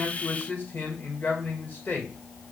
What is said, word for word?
to assist him in governing the state.